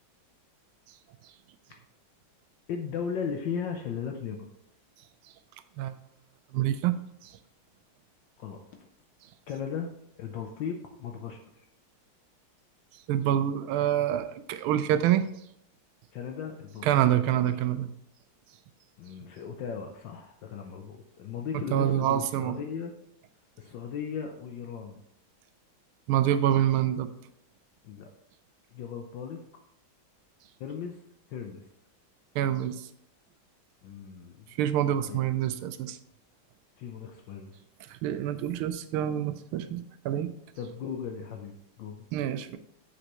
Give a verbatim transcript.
ايه الدولة اللي فيها شلالات نياجرا؟ لا. أمريكا. غلط. كندا، البلطيق، مدغشقر. البل آه... ك- قول كده تاني. كندا، البلطيق. كندا كندا كندا. مم، في اوتاوا، صح، ده كلام مظبوط. المضيق اللي أوتاوا بين دي العاصمة. السعودية السعودية وإيران. مضيق باب المندب. لا. جبل طارق، هرمز، هرمز. هرمز. مم، مفيش مضيق اسمه هرمز أساسا. في مضيق اسمه هرمز. لا، ما تقولش بس كده، ما تبقاش نضحك عليك. طب جوجل يا حبيبي، جوجل. ماشي.